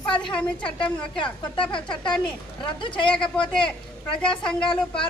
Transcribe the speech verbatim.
ఉపాధి హామీ చట్టం యొక్క కొత్త చట్టాన్ని రద్దు చేయకపోతే ప్రజా సంఘాలు